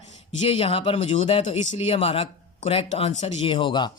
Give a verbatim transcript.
ये यहाँ पर मौजूद है, तो इसलिए हमारा करेक्ट आंसर ये होगा।